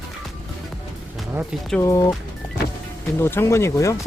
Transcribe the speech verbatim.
자, 뒤쪽 윈도우 창문이고요.